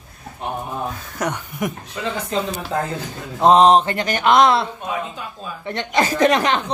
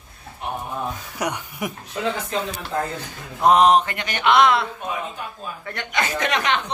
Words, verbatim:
Ah. Pero naka-scam naman tayo. Oh, kanya-kanya. Ah. Oh, dito ako ah. Kanya, ito na nga ako.